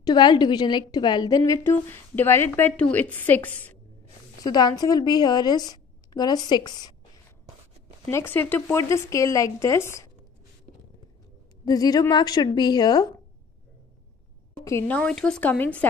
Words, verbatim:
twelve division, like twelve. Then we have to divide it by two. It's six. So the answer will be here is gonna six. Next we have to put the scale like this. The zero mark should be here. Okay, now it was coming seven.